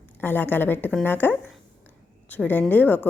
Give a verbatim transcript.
అలా కలబెట్టుకున్నాక చూడండి ఒక